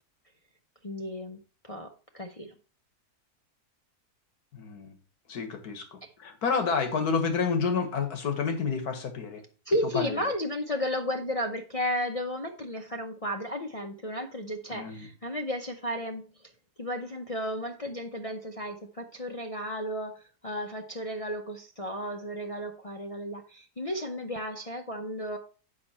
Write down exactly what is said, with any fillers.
quindi un po' casino. Mm, sì, capisco. Però dai, quando lo vedrai un giorno a- assolutamente mi devi far sapere Sì, il tuo sì, ma parere. oggi penso che lo guarderò perché devo mettermi a fare un quadro. Ad esempio, un altro oggetto, cioè, Mm, a me piace fare, tipo, ad esempio, molta gente pensa, sai, se faccio un regalo, eh, faccio un regalo costoso, un regalo qua, un regalo là. Invece a me piace quando